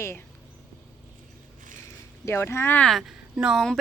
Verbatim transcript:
เดี๋ยวถ้าน้อง